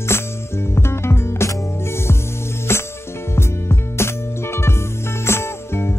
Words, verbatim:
(no speech)